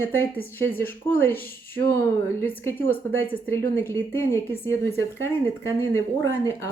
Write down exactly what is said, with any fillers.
Пам'ятаєте ще зі школи, що людське тіло складається з трильйонних клітин, які з'єднуються в тканини, тканини в органи, а